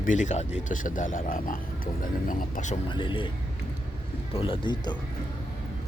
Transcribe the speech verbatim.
Bili ka dito sa Dollarama tulad ng mga pasong maliliit tulad dito.